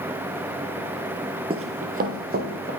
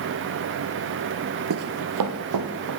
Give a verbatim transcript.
(no speech)